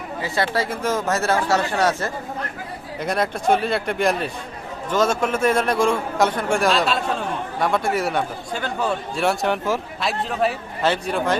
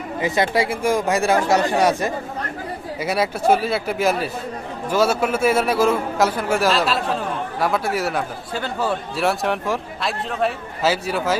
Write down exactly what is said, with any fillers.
এই চারটায় কিন্তু ভাইদের এখন কালেকশন আছে। এখানে একটা চল্লিশ, একটা বিয়াল্লিশ। যোগাযোগ করলে তো এই ধরনের গরু কালেকশন করে দেওয়া যাবে। নাম্বারটা দিয়ে দেন আপনার। Seven four zero one seven four five zero five five zero five